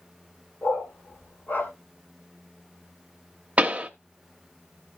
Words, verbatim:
(no speech)